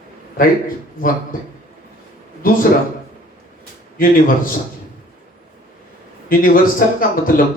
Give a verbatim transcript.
Right, one. दूसरा universal. Universal का मतलब